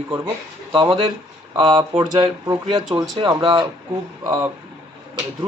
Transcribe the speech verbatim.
করব। তো আমাদের পর্যায় প্রক্রিয়া চলছে, আমরা খুব